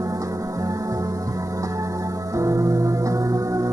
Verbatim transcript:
(no speech)